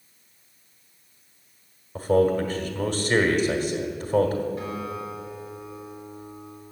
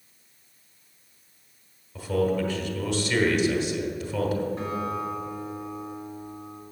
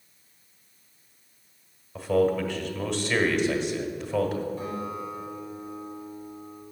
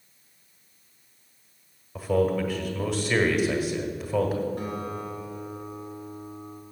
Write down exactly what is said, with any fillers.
"A fault which is most serious," I said, "the fault of